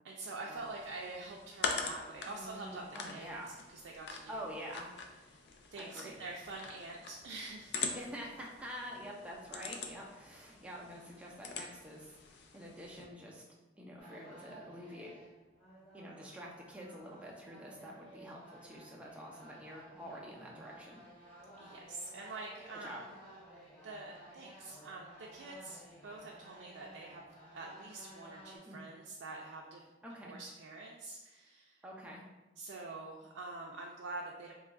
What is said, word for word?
And so I felt like I helped her that way. I also helped out the kids yeah. because they got to do Oh, yeah. things with their fun aunt. Yep, that's right. Yep. Yeah, I was going to suggest that next is, in addition, just, you know, if you're able to alleviate, you know, distract the kids a little bit through this, that would be helpful too. So that's awesome that you're already in that direction. Yes, and like Good um, job. the thanks. Um, the kids both have told me that they have at least one or two Mhm. friends that have di- Okay. divorced parents. Okay. So um, I'm glad that they